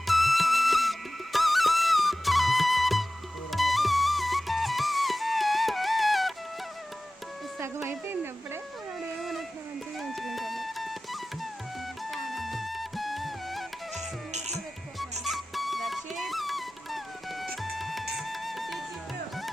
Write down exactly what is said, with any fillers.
సగం అయిపోయింది అప్పుడే ఏమనట్లా మంచిగా ఉంచుకుంటాను.